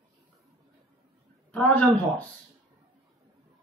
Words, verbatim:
Trojan horse.